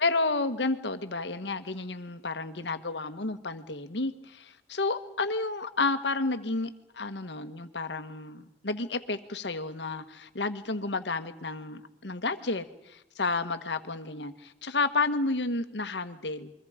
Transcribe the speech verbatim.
Pero gan'to 'di ba, 'yan nga ganyan yung parang ginagawa mo nung pandemic. So, ano yung, ah, parang naging ano nun, yung parang naging epekto sa'yo na lagi kang gumagamit ng ng gadget sa maghapon, ganyan? Tsaka paano mo yun na-handle?